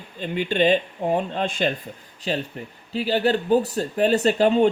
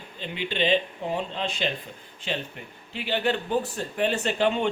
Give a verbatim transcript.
Metre है on uh shelf shelf पे, ठीक है। अगर बुक्स पहले से कम हो